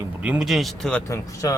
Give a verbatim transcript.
무리무진 시트 같은 쿠션